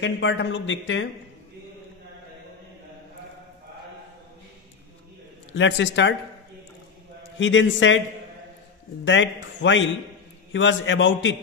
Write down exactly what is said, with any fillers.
Second part हम लोग देखते हैं। Let's start. He then said that while he was about it,